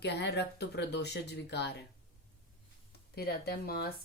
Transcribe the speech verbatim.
क्या है, रक्त प्रदोषज विकार है। फिर आता है मास